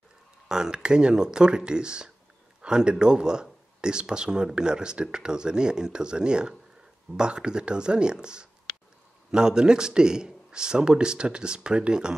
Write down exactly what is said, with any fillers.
And Kenyan authorities handed over this person who had been arrested to Tanzania in Tanzania back to the Tanzanians. Now the next day, somebody started spreading a